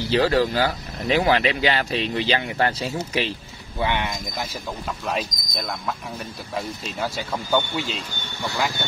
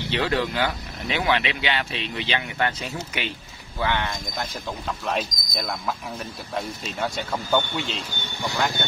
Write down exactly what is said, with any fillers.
Giữa đường đó, nếu mà đem ra thì người dân người ta sẽ hiếu kỳ và người ta sẽ tụ tập lại, sẽ làm mất an ninh trật tự thì nó sẽ không tốt quý vị. Một lát